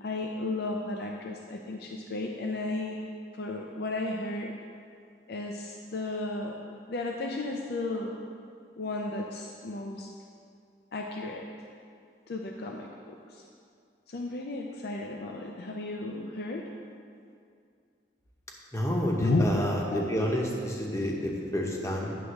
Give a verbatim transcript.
I love that actress. I think she's great, and I, for what I heard, is the the adaptation is the one that's most accurate to the comic books. So I'm really excited about it. Have you heard? No, th- uh, to be honest, this is the, the first time.